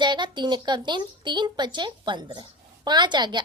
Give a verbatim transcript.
जाएगा, तीन एक का तीन, तीन पचे पंद्रह, पाँच आ गया